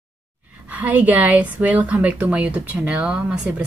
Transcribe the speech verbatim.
Hai guys, welcome back to my YouTube channel. Masih bersama